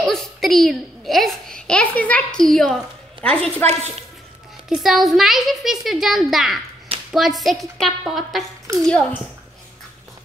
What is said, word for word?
os trilhos. Esse, esses aqui, ó. A gente vai... Que são os mais difíceis de andar. Pode ser que capota aqui, ó.